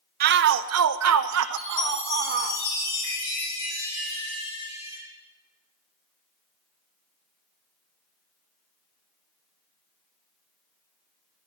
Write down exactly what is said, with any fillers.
Ow, ow, ow, ow, ow, ow.